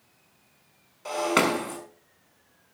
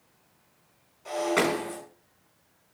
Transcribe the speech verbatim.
(no speech)